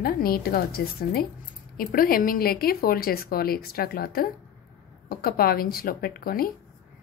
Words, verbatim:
నీట్గా వచ్చేస్తుంది. ఇప్పుడు హెమ్మింగ్ లేకి ఫోల్డ్ చేసుకోవాలి. ఎక్స్ట్రా క్లాత్ ఒక్క పావించ్లో పెట్టుకొని